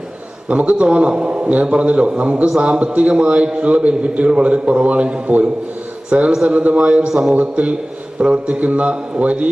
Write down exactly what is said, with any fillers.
നമുക്ക് തോന്നാം, ഞാൻ പറഞ്ഞല്ലോ, നമുക്ക് സാമ്പത്തികമായിട്ടുള്ള ബെനിഫിറ്റുകൾ വളരെ കുറവാണെങ്കിൽ പോലും സേവന സന്നദ്ധമായ ഒരു സമൂഹത്തിൽ പ്രവർത്തിക്കുന്ന വലിയ